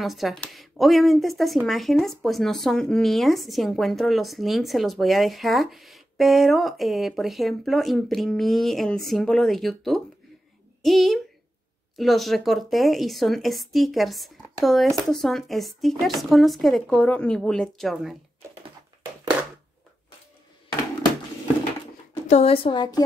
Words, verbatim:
mostrar. Obviamente estas imágenes pues no son mías, si encuentro los links se los voy a dejar, pero eh, por ejemplo imprimí el símbolo de YouTube y los recorté y son stickers. Todo esto son stickers con los que decoro mi bullet journal. Todo eso va aquí